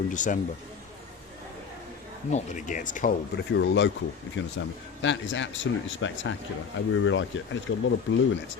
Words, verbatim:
in December. Not that it gets cold, but if you're a local, if you understand me, that is absolutely spectacular. I really, really like it, and it's got a lot of blue in it.